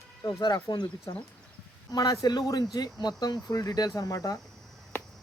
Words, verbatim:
So ఒకసారి ఆ phone చూపించాను. మన సెల్ గురించి మొత్తం ఫుల్ డీటెయిల్స్ అనమాట.